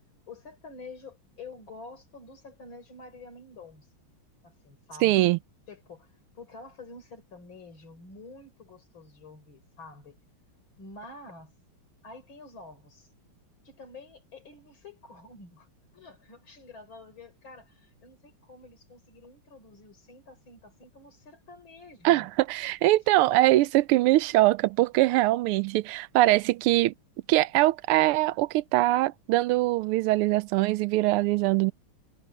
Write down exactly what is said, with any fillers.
O sertanejo, eu gosto do sertanejo de Marília Mendonça, assim, sabe? Sim. Tipo, porque ela fazia um sertanejo muito gostoso de ouvir, sabe? Mas aí tem os novos, que também, e- ele não sei como. Eu acho engraçado, porque, cara, eu não sei como eles conseguiram introduzir o senta, senta, senta no sertanejo. Então, é isso que me choca, porque realmente parece que, que é o, é o que está dando visualizações e viralizando